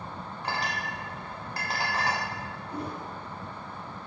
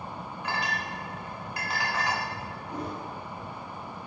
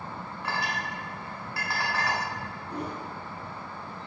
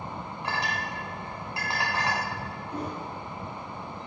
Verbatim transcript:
(no speech)